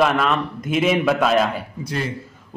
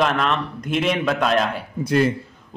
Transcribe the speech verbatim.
का नाम धीरेन बताया है जी।